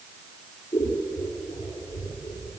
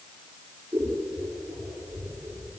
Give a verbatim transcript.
(no speech)